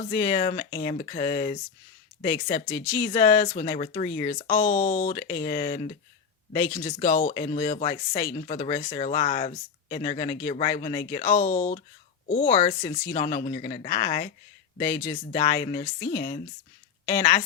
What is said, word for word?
them and because they accepted Jesus when they were three years old and they can just go and live like Satan for the rest of their lives and they're going to get right when they get old. Or since you don't know when you're going to die, they just die in their sins. And I